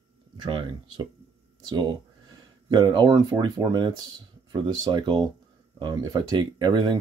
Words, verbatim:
drying. So, so we've got an hour and forty-four minutes for this cycle. Um, if I take everything